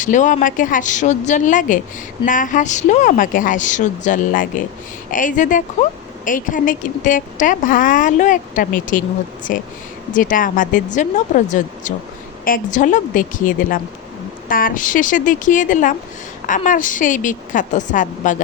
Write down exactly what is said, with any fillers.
হাসলেও আমাকে হাস্যোজ্জ্বল লাগে, না হাসলেও আমাকে হাস্যোজ্জ্বল লাগে। এই যে দেখো, এইখানে কিন্তু একটা ভালো একটা মিটিং হচ্ছে, যেটা আমাদের জন্য প্রযোজ্য। এক ঝলক দেখিয়ে দিলাম, তার শেষে দেখিয়ে দিলাম আমার সেই বিখ্যাত ছাদ বাগান।